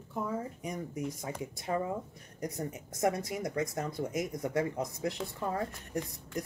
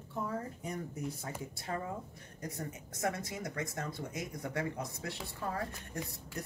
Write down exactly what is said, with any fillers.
card in the Psychic Tarot. It's an seventeen that breaks down to an eight. It's a very auspicious card. It's, it's